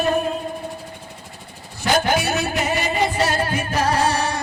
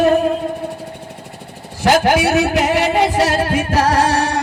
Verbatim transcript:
शक्ति